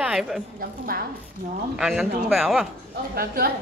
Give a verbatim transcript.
Ai vậy? Nhóm thông báo. Nhóm. À, nhóm thông báo à? Ờ, báo chưa?